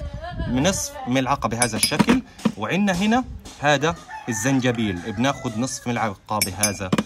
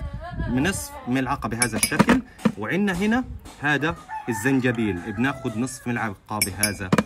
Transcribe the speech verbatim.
نصف ملعقة بهذا الشكل. وعندنا هنا هذا الزنجبيل بناخذ نصف ملعقة بهذا